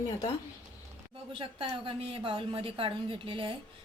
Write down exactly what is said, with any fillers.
आता बघू शकता बघा मी बाउलमध्ये काढून घेतलेले आहे.